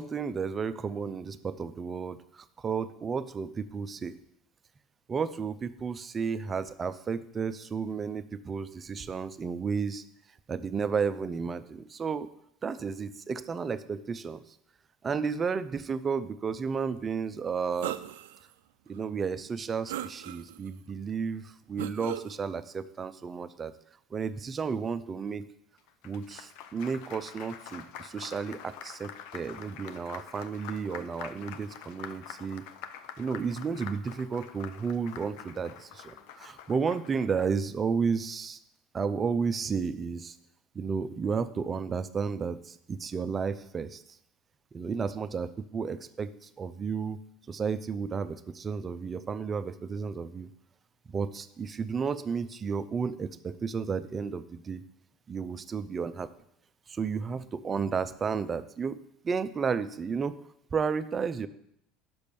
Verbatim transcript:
Something that is very common in this part of the world called "What Will People Say?" What will people say has affected so many people's decisions in ways that they never even imagined. So that is it, external expectations. And it's very difficult because human beings are, you know, we are a social species. We believe, we love social acceptance so much that when a decision we want to make would make us not to be socially accepted, maybe in our family or in our immediate community, you know, it's going to be difficult to hold on to that decision. But one thing that is always, I will always say is, you know, you have to understand that it's your life first. You know, in as much as people expect of you, society would have expectations of you, your family will have expectations of you. But if you do not meet your own expectations at the end of the day, you will still be unhappy. So you have to understand that you gain clarity, you know, prioritize your